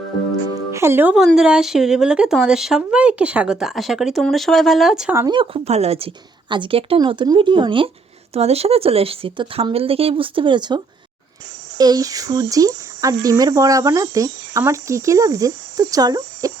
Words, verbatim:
Hello বন্ধুরা, শিউলি ব্লগে তোমাদের সবাইকে স্বাগত। আশা করি তোমরা সবাই ভালো আছো, আমিও খুব ভালো আছি। আজকে একটা নতুন ভিডিও নিয়ে তোমাদের সাথে চলে এসেছি। তো থাম্বনেল দেখেই বুঝতে পেরেছো এই সুজি আর ডিমের বড়া বানাতে আমার কী কী লাগছে। তো চলো একটু